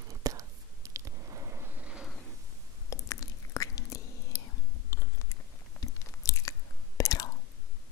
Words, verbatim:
quindi però